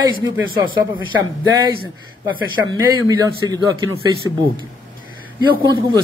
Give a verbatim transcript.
dez mil pessoas só para fechar dez, para fechar meio milhão de seguidores aqui no Facebook. E eu conto com você.